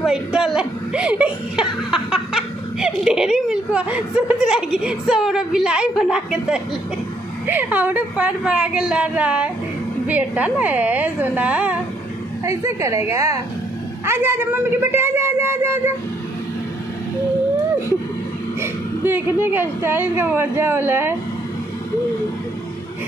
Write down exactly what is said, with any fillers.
बैठल है dairy milk सोच रहा है कि सब बिलाई बना के दे हमारे पर पर आगे लड़ रहा है। बेटा ना है सोना ऐसे करेगा। आजा आजा मम्मी के बेटे आजा आजा आजा आजा। देखने का स्टाइल का मजा वाला है।